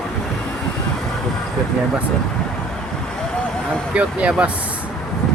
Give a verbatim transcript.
Cute niya bas eh. Ang cute niya bas.